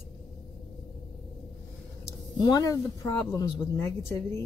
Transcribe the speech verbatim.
One of the problems with negativity